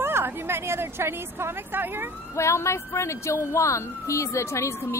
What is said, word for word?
Wow, have you met any other Chinese comics out here? Well, my friend Joe Wang, he's a Chinese comedian.